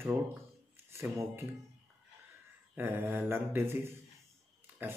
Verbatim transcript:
throat, smoking, uh, lung disease,